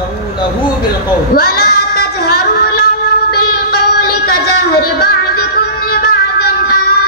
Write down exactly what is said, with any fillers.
वला तजहरू लहू बिल कौलि कजहरि